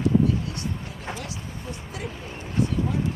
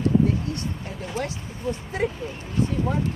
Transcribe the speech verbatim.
the east and the west, it was triple. You see one